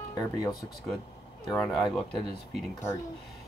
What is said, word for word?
Everybody else looks good. They're on. I looked at his feeding cart.